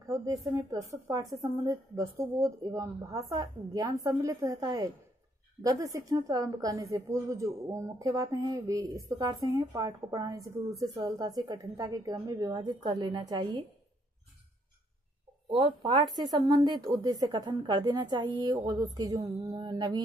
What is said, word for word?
का उद्देश्य में प्रस्तुत पाठ से संबंधित वस्तुबोध एवं भाषा ज्ञान सम्मिलित रहता है। गद्य शिक्षण प्रारंभ करने से पूर्व जो मुख्य बातें हैं वे इस प्रकार से हैं। पाठ को पढ़ाने से पूर्व उसे सरलता से कठिनता के क्रम में विभाजित कर लेना चाहिए और पाठ से संबंधित उद्देश्य कथन कर देना चाहिए और उसके जो नवीन